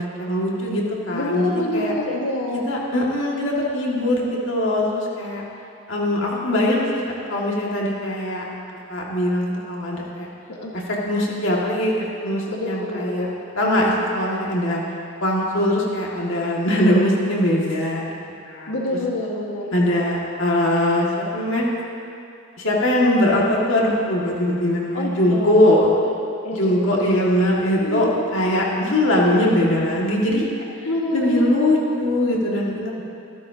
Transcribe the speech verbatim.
lucu gitu kan. Jadi Betul kayak betul, kita itu. heeh, kita terhibur gitu loh. Terus kayak, mmm, aku kebayang sih Kak, kalau misalnya tadi kayak Kakak bilang gitu kalau ada kayak Heeh. efek musik ya kali, efek musik yang Betul. kayak tahu nggak sih kalau misalnya ada klangsul terus kayak ada nada musiknya beda gitu kan. Bener Terus bener bener. ada, eee, siapa namanya, siapa yang berotot tuh aduh lupa tiba-tiba namanya, Oh, yang Jungkook. eh, Jungkook Jungkook. iya benar, itu kayak lagunya beda lagi. Jadi lebih lucu gitu dan kita